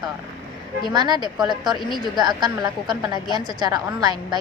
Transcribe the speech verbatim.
kolektor, di mana debt collector ini juga akan melakukan penagihan secara online, baik